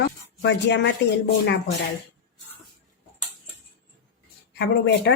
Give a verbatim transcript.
ભજીયામાં તેલ બહુ ના ભરાય. આપણું બેટર